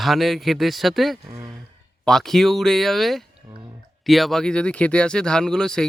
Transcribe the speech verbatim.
ধানের ক্ষেতের সাথে পাখিও উড়ে যাবে, টিয়া পাখি যদি খেতে আসে ধানগুলো সেই